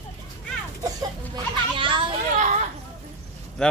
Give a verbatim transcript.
Rồi